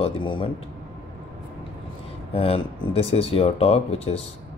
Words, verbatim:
for the movement. And this is your torque, which is